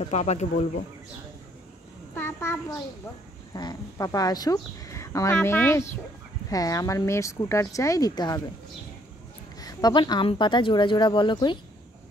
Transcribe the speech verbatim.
পাপাকে বলবো, পাপা বলবো। হ্যাঁ পাপা আসুক, আমার মেয়ে, হ্যাঁ আমার মেয়ের স্কুটার চাই, দিতে হবে। পাপন আম পাতা জোড়া জোড়া বলো কই?